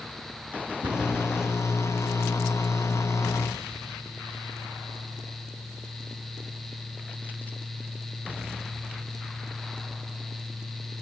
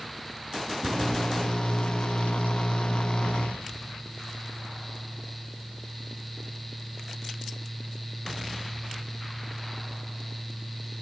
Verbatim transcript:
(no speech)